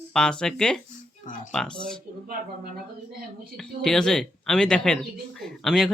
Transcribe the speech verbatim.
পাঁচ একে পাঁচ। ঠিক আছে, আমি দেখাই আমি এখন